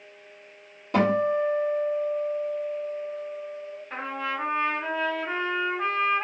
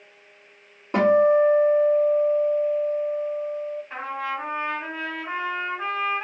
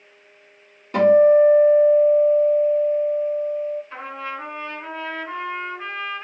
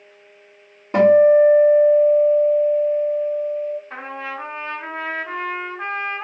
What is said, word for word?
(no speech)